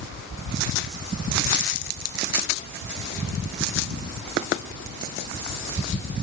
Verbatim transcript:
(no speech)